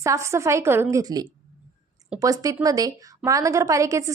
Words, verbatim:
साफसफाई करून घेतली। उपस्थितमध्ये महानगरपालिकेचे